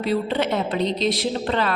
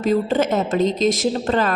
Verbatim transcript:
computer application ਪ੍ਰਾਪਤ